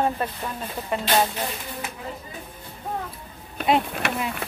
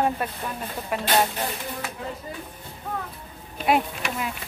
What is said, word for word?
Tagpuan na sa Pandagat. Ay, come here.